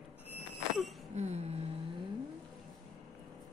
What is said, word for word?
Mm.